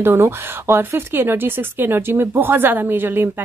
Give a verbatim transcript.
दोनों, और फिफ्थ की एनर्जी सिक्स्थ की एनर्जी में बहुत ज्यादा मेजरली इम्पैक्ट